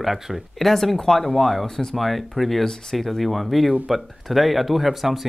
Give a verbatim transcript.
actually. It has been quite a while since my previous C thirty-one video, but today I do have something